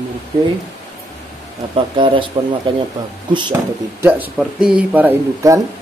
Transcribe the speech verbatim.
B, apakah respon makannya bagus atau tidak seperti para indukan.